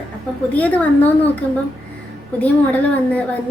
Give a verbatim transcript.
അപ്പോൾ പുതിയത് വന്നോ നോക്കുമ്പം പുതിയ മോഡൽ വന്ന് വന്ന്